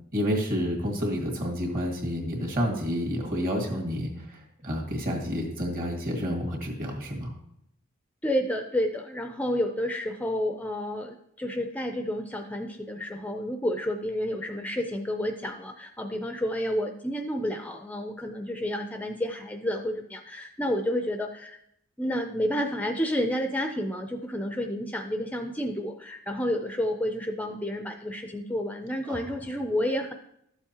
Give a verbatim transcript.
因为是公司里的层级关系，你的上级也会要求你，呃，给下级增加一些任务和指标，是吗？对的对的。然后有的时候，呃，就是在这种小团体的时候，如果说别人有什么事情跟我讲了，啊，比方说，哎呀，我今天弄不了，呃，我可能就是要下班接孩子或者怎么样，那我就会觉得，那没办法呀，这是人家的家庭嘛，就不可能说影响这个项目进度。然后有的时候会就是帮别人把这个事情做完，但是做完之后，其实我也很